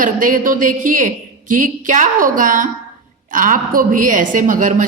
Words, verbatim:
कर दे तो देखिए कि क्या होगा, आपको भी ऐसे मगरमच्छ